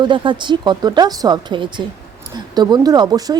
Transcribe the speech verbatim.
দেখাচ্ছি কতটা সফট হয়েছে। তো বন্ধুরা অবশ্যই